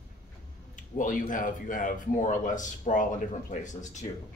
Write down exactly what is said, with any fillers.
Well, you have you have more or less sprawl in different places too.